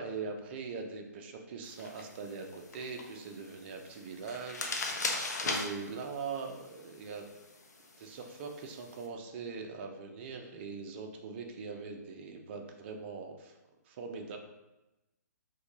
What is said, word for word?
Et après, il y a des pêcheurs qui se sont installés à côté, puis c'est devenu un petit village. Et là, il y a des surfeurs qui sont commencés à venir et ils ont trouvé qu'il y avait des vagues vraiment formidables.